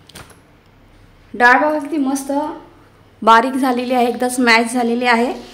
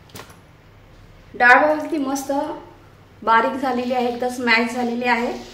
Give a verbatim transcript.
डाळ बघा किती मस्त बारीक झालेली आहे, एकदा स्मॅश झालेली आहे.